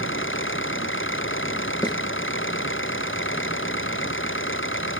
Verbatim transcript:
(no speech)